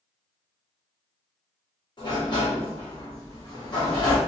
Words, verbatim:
(no speech)